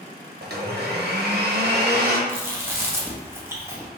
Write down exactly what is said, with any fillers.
(no speech)